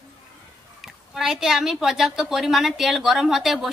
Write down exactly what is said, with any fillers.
কড়াইতে আমি পর্যাপ্ত পরিমাণে তেল গরম হতে